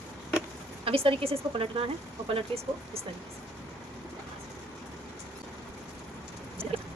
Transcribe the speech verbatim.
अब इस तरीके से इसको पलटना है और पलट के इसको इस तरीके से